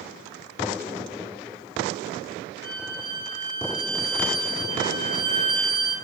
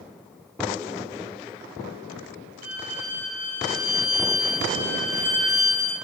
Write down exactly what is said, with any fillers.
(no speech)